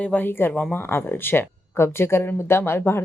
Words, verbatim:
કાર્યવાહી કરવામાં આવેલ છે. કબજે કરેલ મુદ્દામાલ